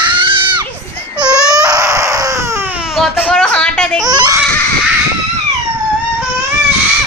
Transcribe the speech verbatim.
কত বড় হাঁটা দেখি।